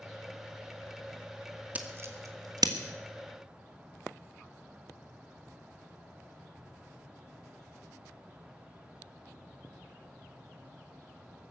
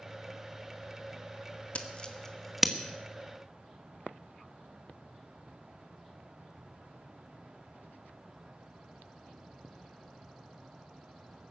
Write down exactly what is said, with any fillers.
(no speech)